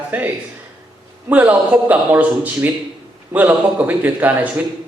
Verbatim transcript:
faith เมื่อเราพบกับมรสุมชีวิตเมื่อเราพบกับวิกฤตการณ์ในชีวิต